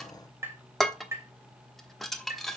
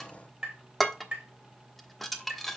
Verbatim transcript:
(no speech)